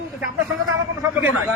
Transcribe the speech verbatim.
আপনার সঙ্গে তো আমার কোনো সম্পর্ক নাই।